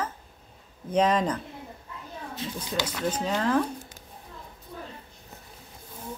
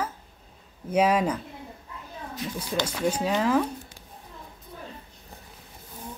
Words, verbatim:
Yana. Untuk seterusnya.